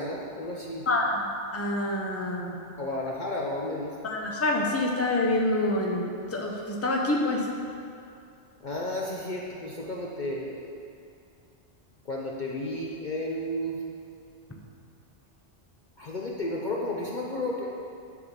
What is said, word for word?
Sí. Ah. Ah. ¿O Guadalajara o dónde viste? Guadalajara, sí, estaba viviendo en... Estaba aquí, pues. Ah, sí, sí, pues fue cuando te... Cuando te vi en... Ay, ¿dónde te vi? Me acuerdo como que sí me acuerdo que...